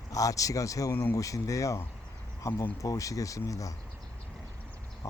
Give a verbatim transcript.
아치가 세우는 곳인데요. 한번 보시겠습니다. 아,